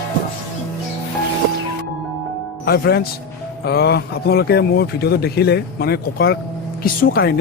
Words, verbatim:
হাই friends, আপোনালোকে মোৰ ভিডিঅ'টো দেখিলে মানে ককাৰ কিছু কাহিনী